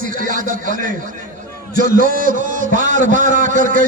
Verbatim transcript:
की आदत बने जो लोग बार बार आकर के